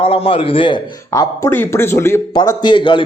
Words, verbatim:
காலமாக இருக்குது அப்படி இப்படி சொல்லி படத்தையே காலி